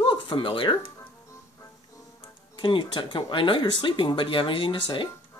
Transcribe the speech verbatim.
You look familiar. Can you? T can, I know you're sleeping, but do you have anything to say?